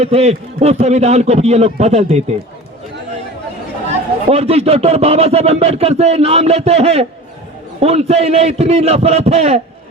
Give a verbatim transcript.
थे उस संविधान को भी ये लोग बदल देते। और जिस डॉक्टर बाबा साहब अम्बेडकर से नाम लेते हैं उनसे इन्हें इतनी नफरत है